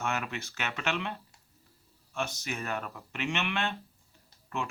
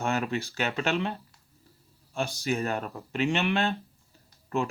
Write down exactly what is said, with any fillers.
thousand rupees capital में, अस्सी हज़ार रुपये प्रीमियम में,